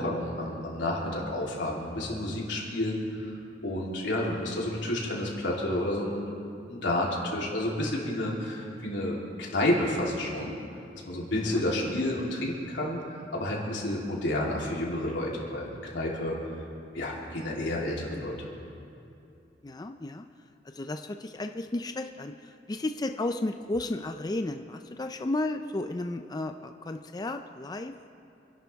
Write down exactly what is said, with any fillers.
am am am Nachmittag aufhaben, 'n bisschen Musik spielen und ja, dann ist da so 'ne Tischtennisplatte oder so 'n 'n Darttisch, also 'n bisschen wie 'ne wie 'ne Kneipe fast schon, dass man so 'n bisschen da spielen und trinken kann, aber halt 'n bisschen moderner für jüngere Leute, weil Kneipe, ja, gehen da eher ältere Leute. Ja, ja. Also, das hört sich eigentlich nicht schlecht an. Wie sieht's denn aus mit großen Arenen? Warst du da schon mal so in 'nem, äh, äh, Konzert live?